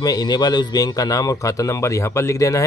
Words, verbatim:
में इनेबल है उस बैंक का नाम और खाता नंबर यहाँ पर लिख देना है।